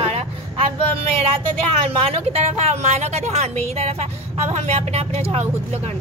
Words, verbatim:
अब मेरा तो ध्यान मानो की तरफ है, मानो का ध्यान मेरी तरफ है। अब हमें अपने अपने झाड़ू खुद लगाना।